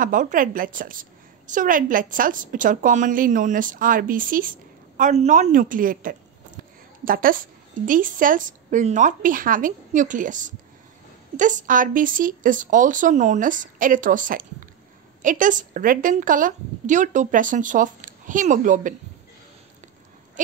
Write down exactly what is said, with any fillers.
about red blood cells. So red blood cells, which are commonly known as R B Cs, are non-nucleated. That is, these cells will not be having nucleus. This R B C is also known as erythrocyte. It is red in color due to presence of hemoglobin.